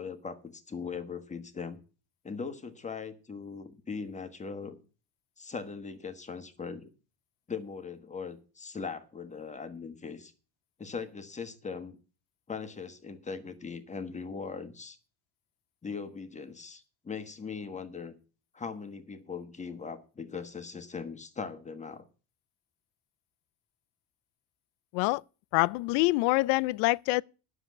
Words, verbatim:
the puppets to whoever feeds them. And those who try to be natural suddenly gets transferred, demoted, or slapped with the admin face. It's like the system punishes integrity and rewards the obedience. Makes me wonder how many people gave up because the system starved them out. Well, probably more than we'd like to